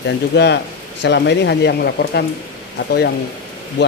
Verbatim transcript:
Dan juga selama ini hanya yang melaporkan atau yang buat